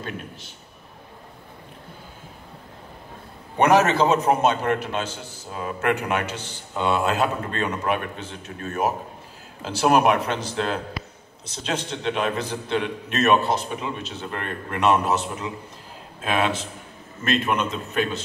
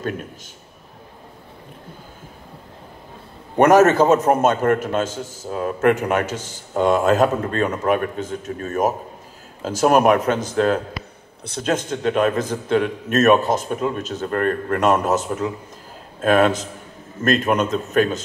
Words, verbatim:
opinions. When I recovered from my peritonitis, uh, peritonitis uh, I happened to be on a private visit to New York, and some of my friends there suggested that I visit the New York hospital, which is a very renowned hospital, and meet one of the famous